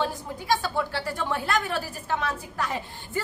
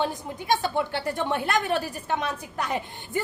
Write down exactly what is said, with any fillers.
मनीष मुंशी का सपोर्ट करते हैं, जो महिला विरोधी जिसका मानसिकता है,